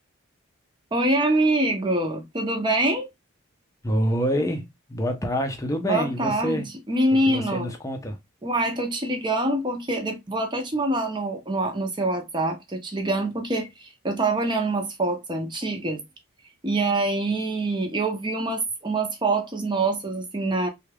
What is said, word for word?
Oi, amigo, tudo bem? Oi, boa tarde, tudo Boa bem? E você? tarde. O que que você nos Menino, conta? uai, tô te ligando porque. de- Vou até te mandar no, no, no seu WhatsApp, tô te ligando porque eu tava olhando umas fotos antigas e aí eu vi umas, umas fotos nossas, assim,